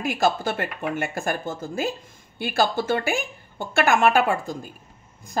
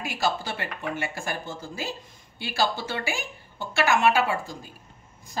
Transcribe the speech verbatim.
ఈ కప్పుతో పెట్టుకోండి, లెక్క సరిపోతుంది. ఈ కప్పుతోటి ఒక్క టమాటా పడుతుంది.